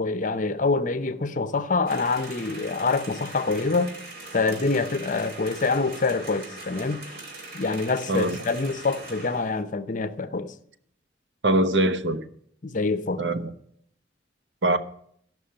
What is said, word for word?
يعني أول ما يجي يخش مصحة أنا عندي عارف مصحة كويسة، فالدنيا هتبقى كويسة يعني وبسعر كويس تمام. يعني ناس خلاص. شغالين الصف في الجامعة يعني، فالدنيا هتبقى كويسة خلاص زي الفل. زي الفل. آه،